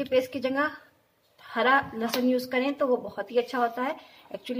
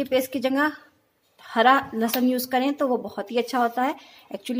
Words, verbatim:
Paste की जगह हरा लहसुन यूज करें तो वो बहुत ही अच्छा होता है। एक्चुअली